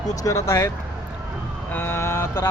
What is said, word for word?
कूच करत आहेत. तर